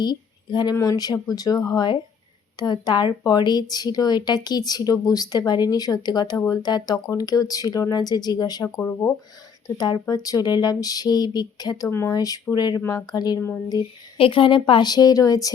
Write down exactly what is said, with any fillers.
এখানে মনসা পুজো হয়। তো তারপরে ছিল এটা কি ছিল বুঝতে পারিনি সত্যি কথা বলতে, আর তখন কেউ ছিল না যে জিজ্ঞাসা করব। তো তারপর চলে এলাম সেই বিখ্যাত মহেশপুরের মা কালীর মন্দির। এখানে পাশেই রয়েছে